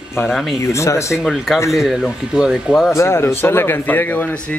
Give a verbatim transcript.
Para mí, que usás... nunca tengo el cable de la longitud adecuada. Claro, usás la cantidad que vos necesitas.